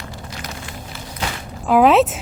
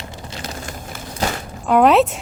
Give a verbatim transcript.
All right,